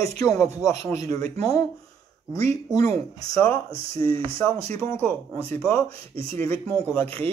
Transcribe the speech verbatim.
Est-ce qu'on va pouvoir changer de vêtements? Oui ou non? Ça, c'est ça, on ne sait pas encore. On ne sait pas. Et c'est les vêtements qu'on va créer.